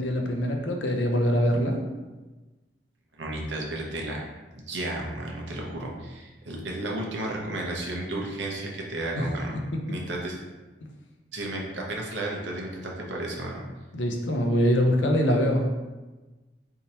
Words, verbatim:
De la primera creo que debería volver a verla. No necesitas vértela ya, hermano, te lo juro. El- Es la última recomendación de urgencia que te da, hermano. Necesitas decirme, apenas te la necesitas de qué tal te parece, hermano. Listo, voy a ir a buscarla y la veo.